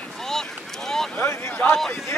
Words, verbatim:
Hey, die gaat